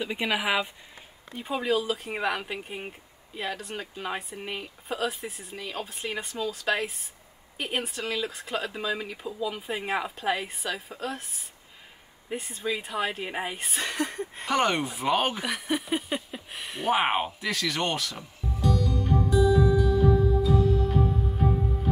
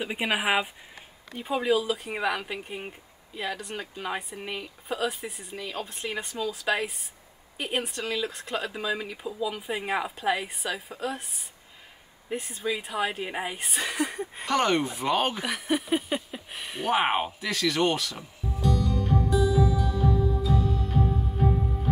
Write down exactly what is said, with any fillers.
that we're going to have. You're probably all looking at that and thinking, yeah, it doesn't look nice and neat. For us this is neat. Obviously in a small space it instantly looks cluttered the moment you put one thing out of place, so for us this is really tidy and ace. Hello vlog! Wow, this is awesome.